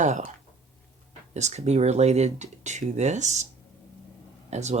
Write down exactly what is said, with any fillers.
So this could be related to this as well.